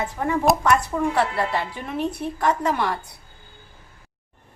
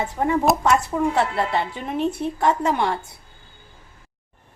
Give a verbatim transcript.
আজ বানাবো পাঁচফোড়ন কাতলা, তার জন্য নিয়েছি কাতলা মাছ।